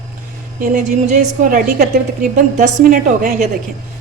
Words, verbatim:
ये नहीं जी, मुझे इसको रेडी करते हुए तकरीबन दस मिनट हो गए हैं। ये देखें